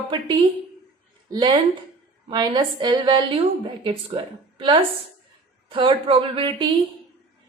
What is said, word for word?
property length minus L value bracket square plus third probability